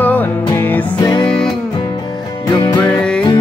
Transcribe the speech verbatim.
and we sing your praise.